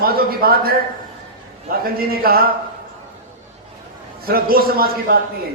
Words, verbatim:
समाजों की बात है, लाखन जी ने कहा सिर्फ दो समाज की बात नहीं है।